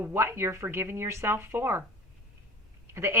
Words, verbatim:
what you're forgiving yourself for. The